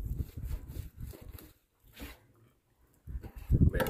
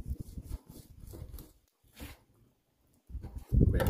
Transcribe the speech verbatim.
Bene.